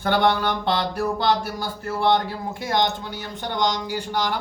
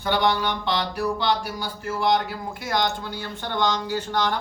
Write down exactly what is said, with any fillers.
सर्वांगनां पाद्योपाद्यं मस्त्यो वार्ग्यं मुखे आचमनीयं सर्वांगे स्नानम्